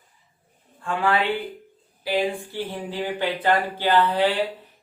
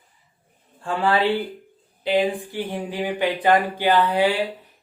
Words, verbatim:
हमारी टेंस की हिंदी में पहचान क्या है?